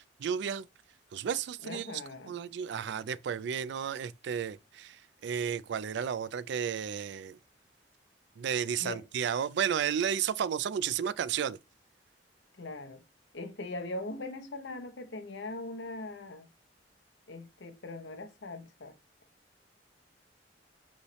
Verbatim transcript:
Lluvia, los besos fríos como Ajá. la lluvia. Ajá, después vino este, eh, ¿cuál era la otra que de Di Y, Santiago? Bueno, él le hizo famosa muchísimas canciones. claro. Este, y había un venezolano que tenía una, este, pero no era salsa.